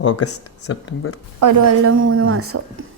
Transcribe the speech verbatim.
August September ഒരു കൊല്ലം മൂന്ന് മാസം